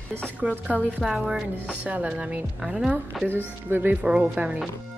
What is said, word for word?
This is grilled cauliflower, and this is salad. I mean, I don't know. This is literally for our whole family.